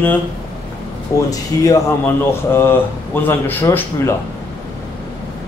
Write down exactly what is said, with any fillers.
Und hier haben wir noch äh, unseren Geschirrspüler.